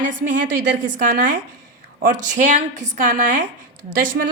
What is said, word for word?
Minus में है तो इधर खिसकाना है और छः अंक खिसकाना है। दशमलव